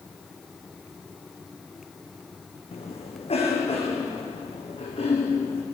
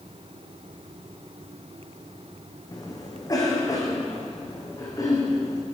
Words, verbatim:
(no speech)